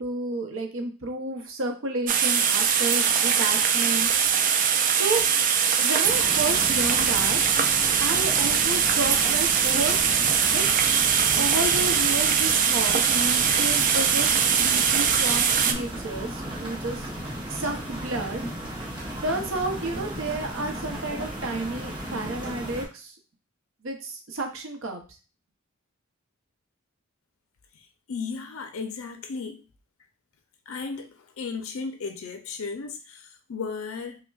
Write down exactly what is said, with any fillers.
to like improve circulation after detachment. So when I first learned that, I almost dropped my phone. Like all those years we thought needles were just creepy strong creatures who just suck blood. Turns out, you know, there are some kind of tiny paramedics with suction cups. Yeah, exactly. And ancient Egyptians were